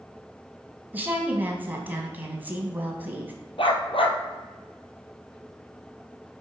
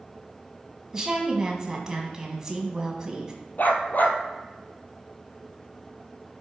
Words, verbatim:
The Shaggy Man sat down again and seemed well pleased.